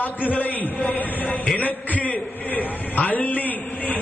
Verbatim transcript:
வாக்குகளை எனக்கு அள்ளி